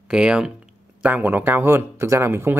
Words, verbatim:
cái tam của nó cao hơn. Thực ra là mình không